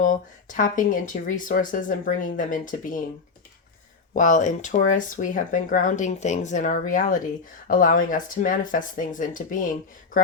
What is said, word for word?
tapping into resources and bringing them into being. While in Taurus, we have been grounding things in our reality, allowing us to manifest things into being.